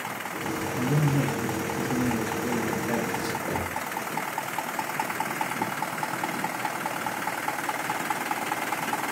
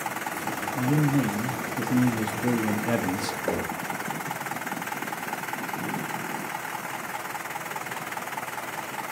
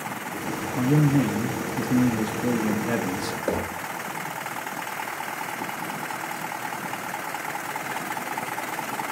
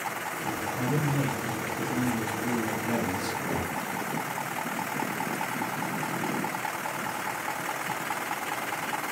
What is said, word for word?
And in me is the English brilliant heavens.